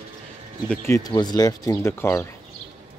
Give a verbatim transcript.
The kit was left in the car.